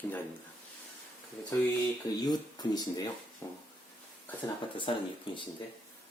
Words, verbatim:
김나입니다. 저희 그 이웃 분이신데요. 어, 같은 아파트 사는 이웃 분이신데